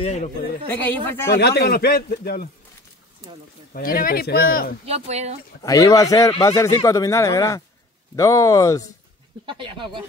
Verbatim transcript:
Colgate con los pies, diablo. Quiero ver si puedo. Yo puedo. Ahí va a ser, va a ser cinco abdominales, ¿verdad? Dos.